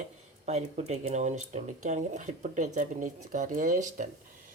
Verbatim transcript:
പരിപ്പിട്ട് വയ്ക്കണ അവന് ഇഷ്ടമുള്ളൂ. എനിക്കാണെങ്കിൽ പരിപ്പിട്ട് വെച്ചാൽ പിന്നെ കറിയേ ഇഷ്ടമല്ല.